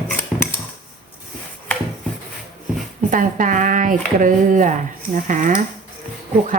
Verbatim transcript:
น้ำตาลทรายเกลือนะคะคลุกเคล้า